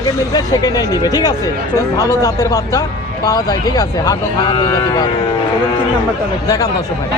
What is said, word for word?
মিলবে সেখানেই নিবে, ঠিক আছে? ভালো জাতের বাচ্চা পাওয়া যায়, ঠিক আছে? হাটও খাওয়া জাতি পাওয়া যায়। তিন নাম্বারটা দেখান দর্শক ভাই।